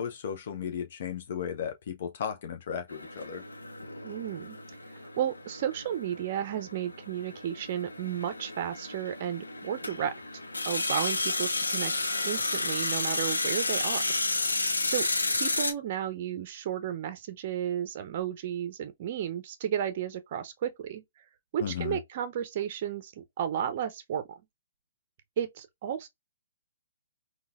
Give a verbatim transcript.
How has social media changed the way that people talk and interact with each other? Mm. Well, social media has made communication much faster and more direct, allowing people to connect instantly no matter where they are. So, people now use shorter messages, emojis, and memes to get ideas across quickly, which can Hmm. make conversations a lot less formal. It's also